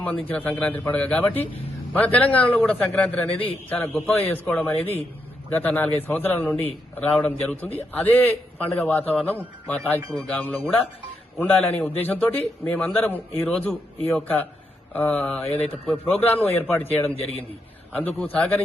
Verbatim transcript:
సంబంధించిన సంక్రాంతి పండుగ కాబట్టి మన తెలంగాణలో కూడా సంక్రాంతి అనేది చాలా గొప్పగా చేసుకోవడం అనేది గత నాలుగైదు సంవత్సరాల నుండి రావడం జరుగుతుంది. అదే పండుగ వాతావరణం మా తాజ్పూర్ గ్రామంలో కూడా ఉండాలనే ఉద్దేశంతో మేమందరం ఈ రోజు ఈ యొక్క ఏదైతే ప్రోగ్రామ్ ను ఏర్పాటు చేయడం జరిగింది. అందుకు సహకరించి